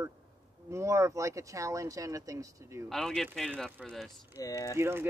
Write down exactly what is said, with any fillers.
more of like a challenge and a things to do. I don't get paid enough for this. Yeah. You don't get